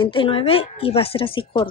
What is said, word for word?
treinta y nueve y va a ser así corto.